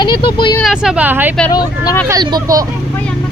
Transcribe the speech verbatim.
Ganito po yung nasa bahay, pero nakakalbo po.